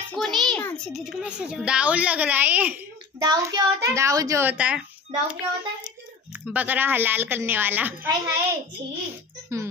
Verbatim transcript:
दीदी को मैसेज दाऊ लग रहा है। दाऊ क्या होता है? दाऊ जो होता है दाऊ क्या होता है? बकरा हलाल करने वाला। हाय हाय छी।